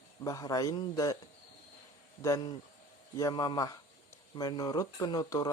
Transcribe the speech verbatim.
Bahrain, dan Yamamah. Menurut penuturan